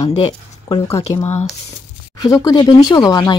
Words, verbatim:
なんで、これをかけます。付属で紅生姜はない